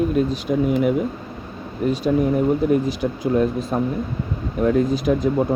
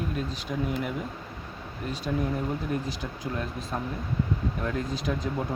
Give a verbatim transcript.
Register নিয়ে নেবে। Register নিয়ে নেবে বলতে রেজিস্টার চলে আসবে সামনে। এবার রেজিস্টার যে বটন